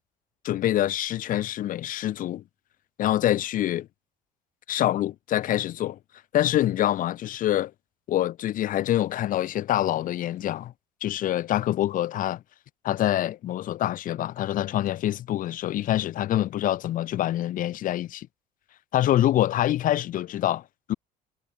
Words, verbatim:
准备的十全十美十足，然后再去上路，再开始做。但是你知道吗？就是我最近还真有看到一些大佬的演讲，就是扎克伯格他他在某所大学吧，他说他创建 Facebook 的时候，一开始他根本不知道怎么去把人联系在一起。他说如果他一开始就知道。